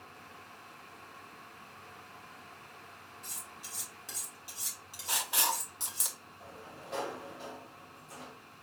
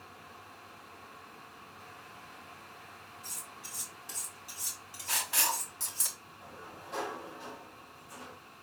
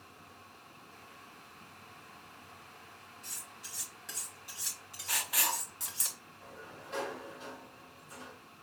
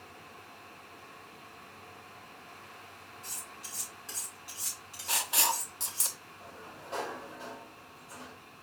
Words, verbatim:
(no speech)